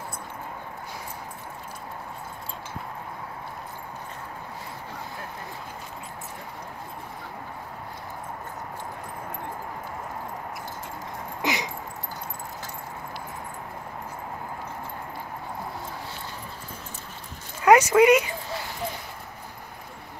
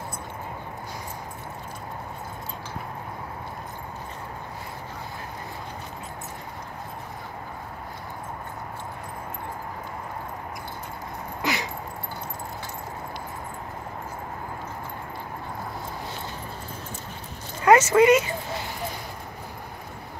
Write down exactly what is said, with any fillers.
Hi, sweetie.